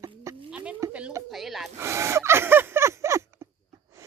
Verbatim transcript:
อันนี้มันเป็นลูกไผ่หลาน